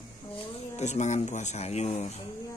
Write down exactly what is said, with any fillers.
Oh, iya. Terus mangan buah sayur. Iya.